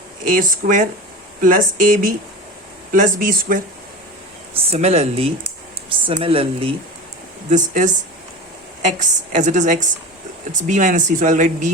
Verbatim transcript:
a square plus ab plus b square. Similarly, similarly, this is x, as it is x, it's b minus c, so I'll write b